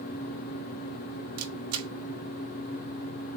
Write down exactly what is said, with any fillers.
(no speech)